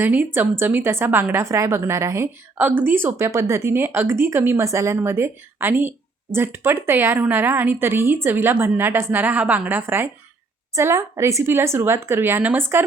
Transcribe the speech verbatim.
आणि चमचमीत असा बांगडा फ्राय बघणार आहे. अगदी सोप्या पद्धतीने, अगदी कमी मसाल्यांमध्ये आणि झटपट तयार होणारा आणि तरीही चवीला भन्नाट असणारा हा बांगडा फ्राय. चला रेसिपीला सुरुवात करूया. नमस्कार